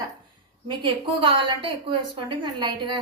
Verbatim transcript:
మీకు ఎక్కువ కావాలంటే ఎక్కువ వేసుకోండి, మేము లైట్గా